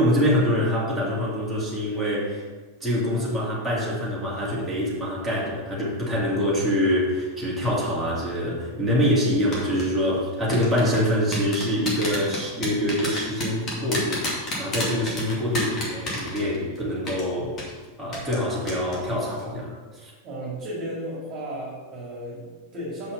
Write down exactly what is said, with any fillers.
我们这边很多人他不打算换工作，是因为这个公司帮他办身份的话，他就得一直帮他干着，他就不太能够去就是跳槽啊之类的。你那边也是一样，就是说他这个办身份其实是一个有有一个时间过渡，然后在这个时间过渡里面不能够啊、呃，最好是不要跳槽这样。嗯，这边的话，呃，对，相当。